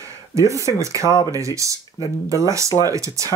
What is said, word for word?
The other thing with carbon is it's the less likely to